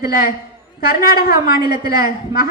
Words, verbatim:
இதுல கர்நாடகா மாநிலத்துல மகா